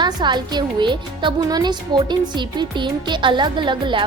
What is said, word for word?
साल के हुए तब उन्होंने स्पोर्टिंग सीपी टीम के अलग अलग